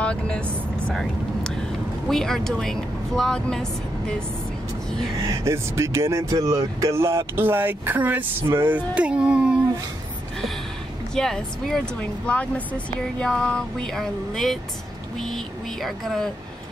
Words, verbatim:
Vlogmas, sorry. We are doing Vlogmas this year. It's beginning to look a lot like Christmas. Ding! Yes, we are doing Vlogmas this year, y'all. We are lit. We we are gonna